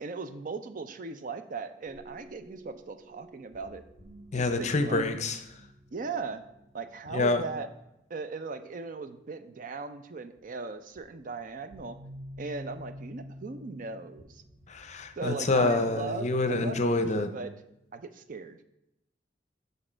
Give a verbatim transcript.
And it was multiple trees like that. And I get goosebumps still talking about it. Yeah, the tree like, breaks. Yeah. Like how yeah. that, uh, and like, and it was bent down to an, a certain diagonal. And I'm like, you know, who knows? So, That's, like, uh, you would enjoy the, but I get scared.